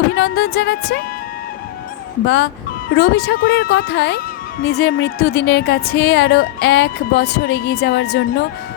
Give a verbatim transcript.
অভিনন্দন জানাচ্ছে, বা রবি ঠাকুরের কথায় নিজের মৃত্যুদিনের কাছে আরও এক বছর এগিয়ে যাওয়ার জন্য